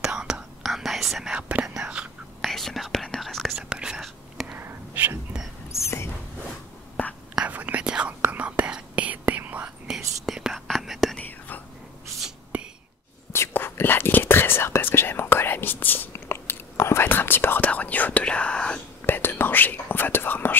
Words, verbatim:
entendre un A S M R planeur. A S M R planeur, est-ce que ça peut le faire? Je ne sais pas. À vous de me dire en commentaire. Aidez-moi, n'hésitez pas à me donner vos idées. Du coup, là il est treize heures parce que j'avais mon call à midi. On va être un petit peu en retard au niveau de la... Bah, de manger. On va devoir manger